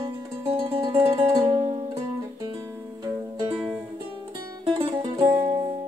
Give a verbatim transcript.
(no speech)